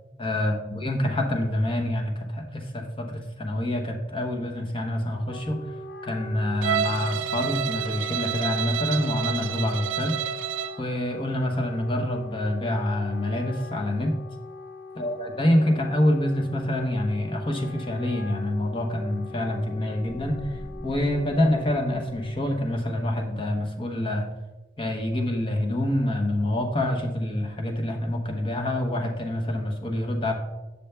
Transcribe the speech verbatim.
آه، ويمكن حتى من زمان يعني، كانت لسه في فترة الثانوية كانت أول بيزنس يعني مثلا أخشه. كان آه، مع أصحابي، كنا زي شلة كده يعني مثلا، وعملنا جروب على الواتساب وقلنا مثلا نجرب آه، بيع آه، ملابس على النت. ده يمكن كان أول بيزنس مثلا يعني أخش فيه فعليا، يعني الموضوع كان فعلا في دماغي جدا. وبدأنا فعلا نقسم الشغل. كان مثلا واحد مسؤول يجيب الهدوم من المواقع، يشوف الحاجات اللي احنا ممكن نبيعها، وواحد تاني مثلا مسؤول يرد على